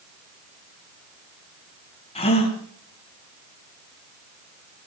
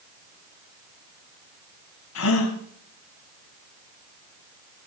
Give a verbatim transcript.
(no speech)